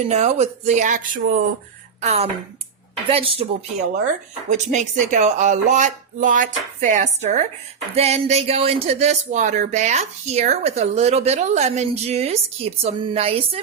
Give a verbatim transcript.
you know, with the actual um, vegetable peeler, which makes it go a lot, lot faster. Then they go into this water bath here with a little bit of lemon juice, keeps them nice and